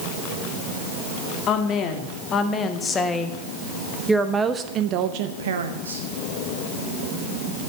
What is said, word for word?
Amen. Amen. Say, your most indulgent parents.